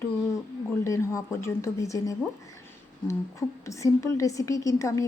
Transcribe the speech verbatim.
একটু গোল্ডেন হওয়া পর্যন্ত ভেজে নেব। খুব সিম্পল রেসিপি, কিন্তু আমি